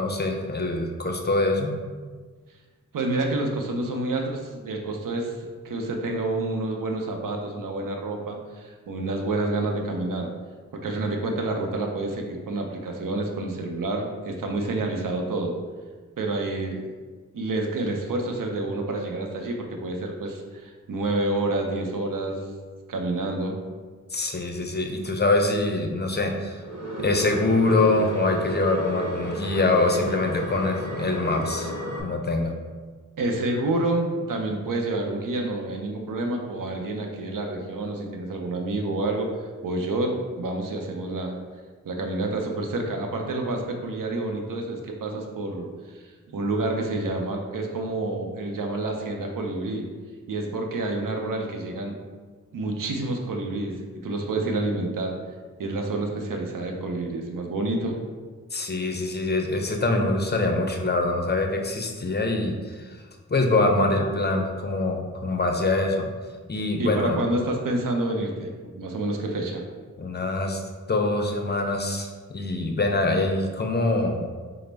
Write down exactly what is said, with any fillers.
no sé, el costo de eso. Pues mira que los costos no son muy altos, el costo es que usted tenga unos buenos zapatos, una buena ropa, unas buenas ganas de caminar, porque al final de cuentas la ruta la puede seguir con aplicaciones, con el celular, está muy señalizado todo, pero ahí les, el esfuerzo es el de uno para llegar hasta allí, porque puede ser pues nueve horas, diez horas caminando. Sí, sí, sí. Y tú sabes si, no sé, es seguro o hay que llevar como algún guía o simplemente con el, el Maps uno tenga. Es seguro, también puedes llevar un guía, no hay ningún problema, o alguien aquí de la región, o si tienes algún amigo o algo, o yo, vamos y hacemos la, la caminata súper cerca. Aparte, lo más peculiar y bonito de eso es que pasas por un lugar que se llama, es como él llama la Hacienda Colibrí, y es porque hay un árbol al que llegan muchísimos colibríes, y tú los puedes ir a alimentar, y es la zona especializada de colibríes, más bonito. Sí, sí, sí, e- ese también me gustaría mucho, la verdad, no sabía que existía y pues voy a armar el plan como con base a eso. Y ¿Y para cuándo bueno, estás pensando venirte? Más o menos qué fecha. unas dos semanas y ven ahí como